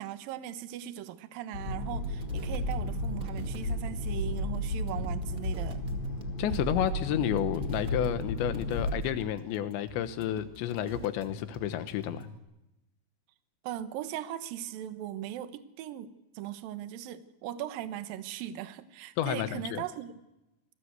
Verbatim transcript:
想要去外面的世界去走走看看啊，然后也可以带我的父母他们去散散心，然后去玩玩之类的。这样子的话，其实你有哪一个你的你的 idea 里面，你有哪一个是就是哪一个国家你是特别想去的吗？嗯，国家的话，其实我没有一定怎么说呢，就是我都还蛮想去的。都还对，蛮想去的。可能到时